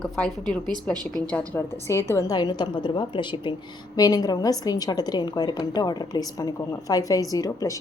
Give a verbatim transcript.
Five fifty rupees plus shipping charge வருது. சேர்த்து வந்து ஐநூற்றம்பது ரூபா ப்ளஸ் ஷிப்பிங். வேணுங்கிறவங்க ஸ்க்ரீன்ஷாட் எடுத்துகிட்டு என்கொயரி பண்ணிட்டு ஆர்டர் ப்ளேஸ் பண்ணிக்கோங்க. Five five zero plus